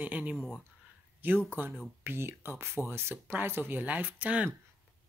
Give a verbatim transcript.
anymore. You're gonna be up for a surprise of your lifetime.